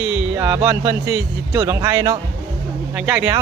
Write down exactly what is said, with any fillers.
อ่าบอลเพิ่นสิจุดบังไพ่เนาะหลังจากที่เฮา